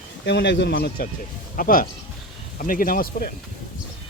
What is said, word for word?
এমন একজন মানুষ চাচ্ছে। আপা, আপনি কি নামাজ পড়েন?